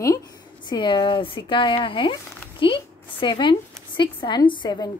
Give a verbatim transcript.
सिखाया है कि सेवन सिक्स एंड सेवन